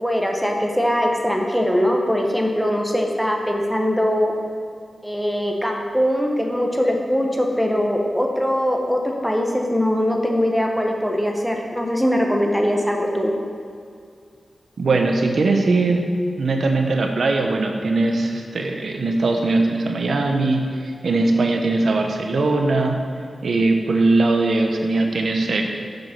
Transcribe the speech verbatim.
fuera, o sea, que sea extranjero, ¿no? Por ejemplo, no sé, estaba pensando eh, Cancún, que mucho lo escucho, pero otro, otros países no, no tengo idea cuáles podría ser. No sé si me recomendarías algo tú. Bueno, si quieres ir netamente a la playa, bueno, tienes este, en Estados Unidos tienes a Miami, en España tienes a Barcelona, eh, por el lado de Oceanía tienes eh,